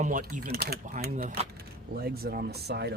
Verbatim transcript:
somewhat even coat behind the legs and on the side